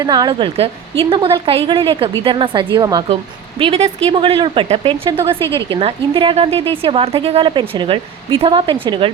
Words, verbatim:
ആളുകൾക്ക് ഇന്നു മുതൽ കൈകളിലേക്ക് വിതരണം സജീവമാക്കും. വിവിധ സ്കീമുകളിൽ ഉൾപ്പെട്ട് പെൻഷൻ തുക സ്വീകരിക്കുന്ന ഇന്ദിരാഗാന്ധി ദേശീയ വാർദ്ധക്യകാല പെൻഷനുകൾ, വിധവാ പെൻഷനുകൾ,